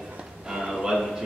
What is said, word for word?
uh, why don't you